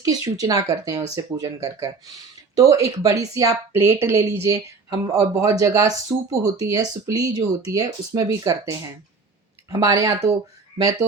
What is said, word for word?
की सूचना करते हैं उससे पूजन कर कर। तो एक बड़ी-सी आप प्लेट ले लीजिए, हम और बहुत जगह सूप होती है, सुपली जो होती है उसमें भी करते हैं। हमारे यहाँ तो मैं तो